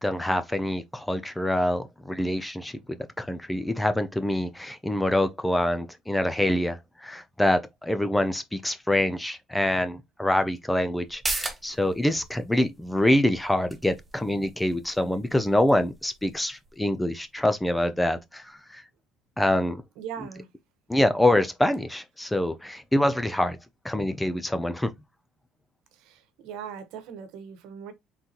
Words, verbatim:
don't have any cultural relationship with that country. It happened to me in Morocco and in Argelia that everyone speaks French and Arabic language. So it is really, really hard to get communicate with someone because no one speaks English. Trust me about that. Um, yeah. Yeah, or Spanish. So it was really hard to communicate with someone. Yeah, definitely. From what